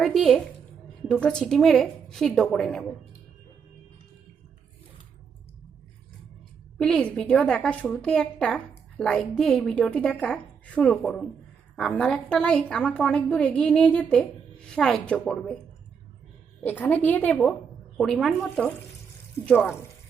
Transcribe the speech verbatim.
দিয়ে দুটো সিটি মেরে সিদ্ধ করে নেব। প্লিজ ভিডিও দেখা শুরুতেই একটা লাইক দিয়ে এই ভিডিওটি দেখা শুরু করুন। আপনার একটা লাইক আমাকে অনেক দূর এগিয়ে নিয়ে যেতে সাহায্য করবে। এখানে দিয়ে দেব পরিমাণ মতো জল।